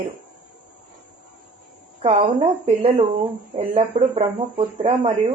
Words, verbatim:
కావున పిల్లలు ఎల్లప్పుడూ బ్రహ్మపుత్ర మరియు